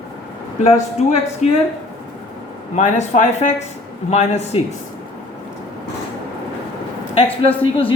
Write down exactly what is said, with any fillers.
plus two x square minus five x minus six, x plus three को